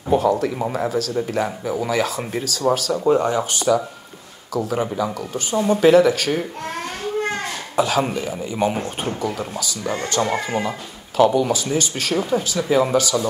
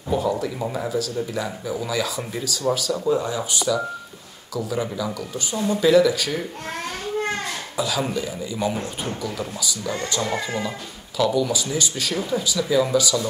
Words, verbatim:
Bu halda imamı əvəz edə bilən və ona yaxın birisi varsa, qoy ayaq üstə qıldıra bilən qıldırsın. Amma belə də ki, əlhamdülillah, yəni imamın oturub qıldırmasında və cəmaatın ona tabi olmasında heç bir şey yoxdur. Əksinə Peyğəmbər sallallahu